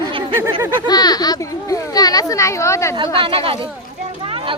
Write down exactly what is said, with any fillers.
हाँ अब गाना सुनाई हो दद्दू गाना गा दे।